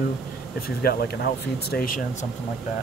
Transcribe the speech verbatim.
if you've got like an outfeed station, something like that.